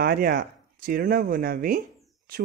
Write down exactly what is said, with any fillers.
భార్య చిరునవ్వు నవ్వి